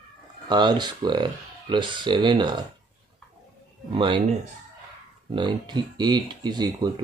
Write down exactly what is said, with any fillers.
r square plus seven r minus ninety-eight is equal to